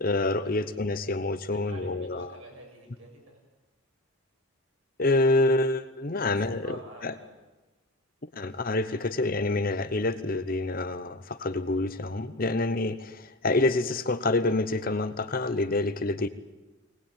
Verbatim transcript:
آآ رؤية أناس يموتون و آآ نعم أ نعم أعرف الكثير يعني من العائلات الذين فقدوا بيوتهم، لأنني عائلتي تسكن قريبًا من تلك المنطقة، لذلك لدي